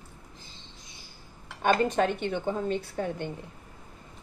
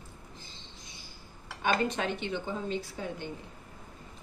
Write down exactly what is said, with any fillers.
अब इन सारी चीज़ों को हम मिक्स कर देंगे।